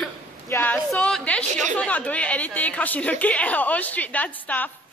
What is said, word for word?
Yeah, so then she also not doing anything because she's looking at her own street dance stuff.